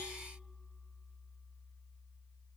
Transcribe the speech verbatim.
(no speech)